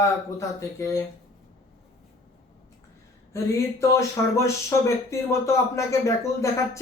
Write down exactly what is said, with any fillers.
কোথা থেকে? ঋত সর্বস্ব ব্যক্তির মতো আপনাকে ব্যাকুল দেখাচ্ছে।